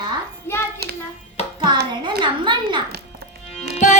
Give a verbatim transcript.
ಯಾಕಿಲ್ಲ? ಕಾರಣ ನಮ್ಮಣ್ಣ.